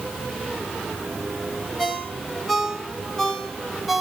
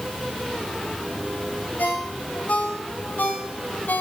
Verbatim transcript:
(no speech)